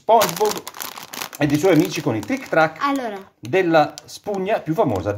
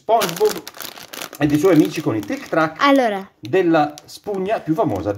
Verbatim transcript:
SpongeBob ed i suoi amici con i Tic Tac allora. della spugna più famosa